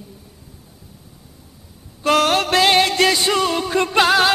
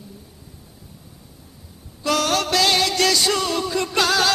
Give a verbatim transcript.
কবে যে সুখ পা